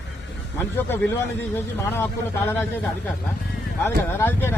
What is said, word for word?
మనిషి యొక్క విలువను తీసేసి మానవ హక్కులు కాలరాసేది అధికారుల కాదు కదా రాజకీయ